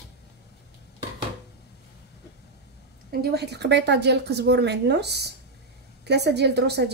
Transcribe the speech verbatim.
عندي واحد القبيطه ديال القزبور معدنوس، ثلاثه ديال دروسه